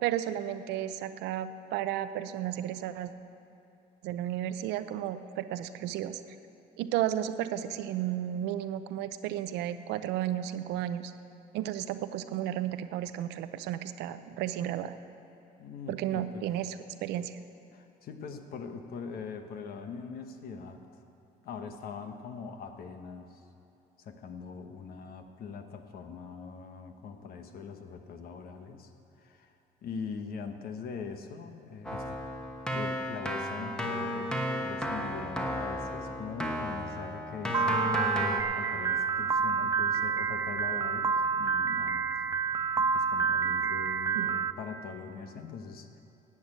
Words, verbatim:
pero solamente es acá para personas egresadas de la universidad como ofertas exclusivas. Y todas las ofertas exigen un mínimo como de experiencia de cuatro años, cinco años. Entonces tampoco es como una herramienta que favorezca mucho a la persona que está recién graduada, Mm, porque no entiendo. tiene su experiencia. Sí, pues por, por, eh, por el lado de mi universidad, ahora estaban como apenas sacando una plataforma como para eso de las ofertas laborales. Y antes de eso, eh, es- eh, la bolsa de empleo recibía a veces como un mensaje que dice, al correo institucional que dice ofertas laborales y nada más. Es como es de para toda la universidad, entonces